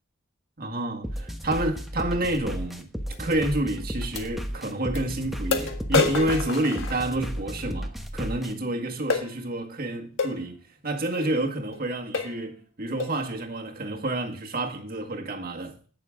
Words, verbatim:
然后他们他们那种科研助理其实可能会更辛苦一点，因为因为组里大家都是博士嘛，可能你作为一个硕士去做科研助理，那真的就有可能会让你去，比如说化学相关的，可能会让你去刷瓶子或者干嘛的。